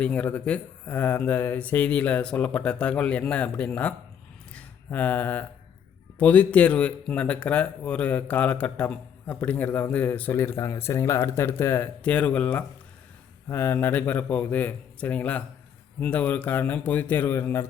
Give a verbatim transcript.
அப்படிங்கிறதுக்கு அந்த செய்தியில் சொல்லப்பட்ட தகவல் என்ன அப்படின்னா, பொதுத் தேர்வு நடக்கிற ஒரு காலகட்டம் அப்படிங்கிறத வந்து சொல்லியிருக்காங்க. சரிங்களா, அடுத்தடுத்த தேர்வுகள்லாம் நடைபெற போகுது. சரிங்களா, இந்த ஒரு காரணம் பொதுத் தேர்வு நட